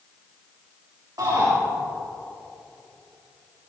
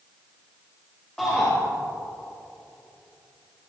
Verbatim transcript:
(no speech)